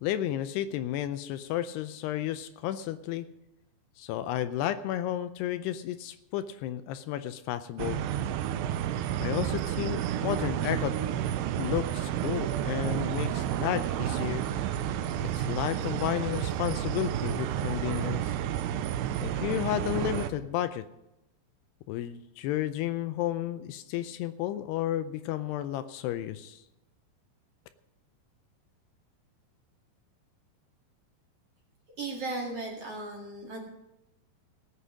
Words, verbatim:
Living in a city means resources are used constantly, so I'd like my home to reduce its footprint as much as possible. I also think modern aircon looks cool and makes life easier. It's like combining responsibility with convenience. If you had a limited budget, would your dream home stay simple or become more luxurious? Even with um, a